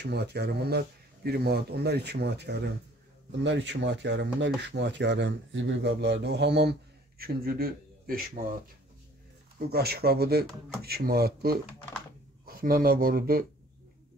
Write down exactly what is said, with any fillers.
iki manat yarım, bunlar bir manat, onlar iki manat yarım, bunlar iki manat yarım, bunlar üç manat yarım zibil qablardır. O hamam üçüncüdür beş manat. Bu qaşıq qabıdır iki manat, bu kuxna naborudur